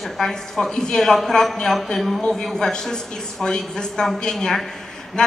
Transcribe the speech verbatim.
Państwo i wielokrotnie o tym mówił we wszystkich swoich wystąpieniach.